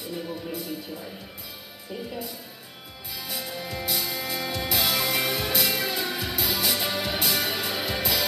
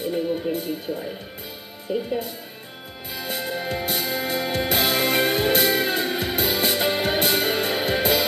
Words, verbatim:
and it will bring you joy. Take care.